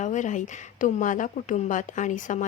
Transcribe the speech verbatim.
राहील. तुम्हाला कुटुंबात आणि समाजात